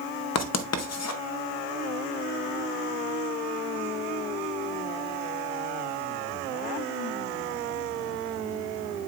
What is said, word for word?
(no speech)